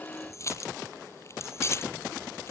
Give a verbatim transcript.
(no speech)